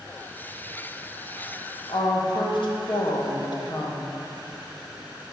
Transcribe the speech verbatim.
Our first dog has come.